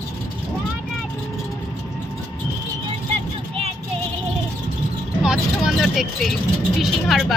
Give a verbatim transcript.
মৎস্য বন্দর দেখতে, ফিশিং হারবার।